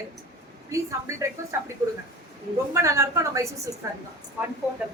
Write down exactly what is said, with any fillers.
Please humble request அப்படி கொடுங்க. ரொம்ப நல்லா இருக்கும். நம்ம மைசூர் சில்க் சாரி தான். One four